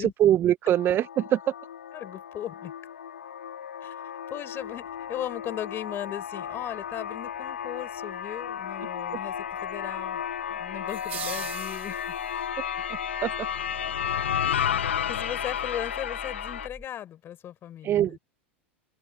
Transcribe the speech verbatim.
Cargo público, né. Cargo público. Poxa, ma eu amo quando alguém manda assim: "Olha, tá abrindo concurso, viu, no na Receita Federal, no Banco do Brasil". Porque se você é freelancer, você é desempregado pra sua família, Ex né.